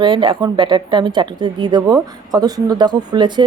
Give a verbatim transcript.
Friend এখন ব্যাটারটা আমি চাটুতে দিয়ে দেবো। কত সুন্দর দেখো ফুলেছে।